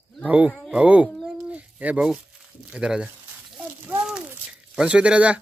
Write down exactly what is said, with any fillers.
भाऊ भाऊ ए भाऊ इधर आजा। पंसु इधर आजा।